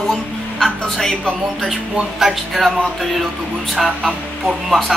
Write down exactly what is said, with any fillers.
At sa ipamontage-montage nila mga tolilo tugon sa ang porma sa